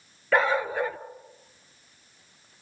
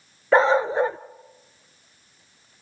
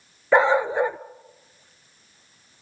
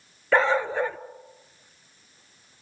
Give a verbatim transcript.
(no speech)